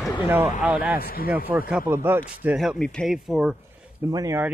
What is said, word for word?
You know, I would ask, you know, for a couple of bucks to help me pay for the money I already